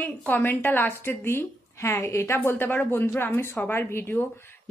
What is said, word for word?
কমেন্টটা লাস্টে দিই। হ্যাঁ, এটা বলতে পারো বন্ধুরা, আমি সবার ভিডিও